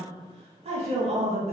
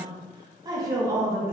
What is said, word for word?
I feel all the